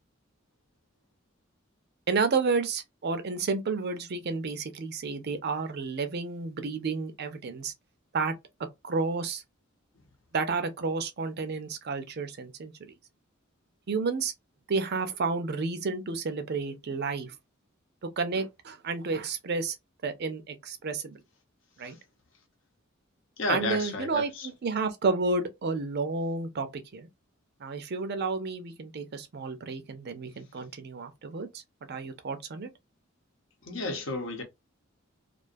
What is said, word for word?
In other words, or in simple words, we can basically say they are living, breathing evidence that across that are across continents, cultures, and centuries. Humans, they have found reason to celebrate life, to connect, and to express the inexpressible, right? Yeah, And uh, that's you right. know, I That's think we have covered a long topic here. Now, if you would allow me, we can take a small break and then we can continue afterwards. What are your thoughts on it? yeah, sure. We can